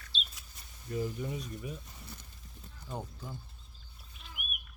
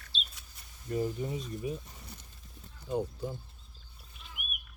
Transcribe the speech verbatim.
Gördüğünüz gibi alttan